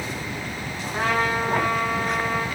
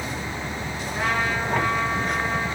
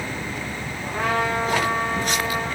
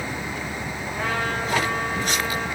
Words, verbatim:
(no speech)